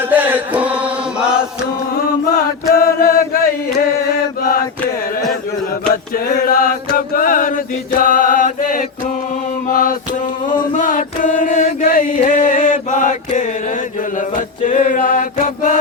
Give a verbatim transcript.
देखो मासूम कर गई है बाकेर जुल बचड़ा कबर दी जा देखो मासूम कर गई है बाकेर जुल बचड़ा कबर